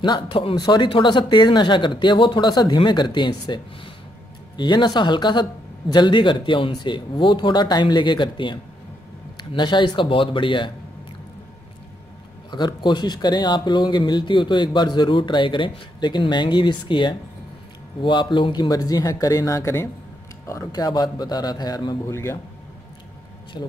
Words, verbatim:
ना, थो, सॉरी थोड़ा सा तेज नशा करती है, वो थोड़ा सा धीमे करती है इससे। ये नशा हल्का सा जल्दी करती है उनसे, वो थोड़ा टाइम लेके करती हैं। नशा इसका बहुत बढ़िया है। अगर कोशिश करें आप लोगों की मिलती हो तो एक बार ज़रूर ट्राई करें, लेकिन महंगी विस्की है, वो आप लोगों की मर्जी है, करें ना करें। और क्या बात बता रहा था यार, मैं भूल गया। चलो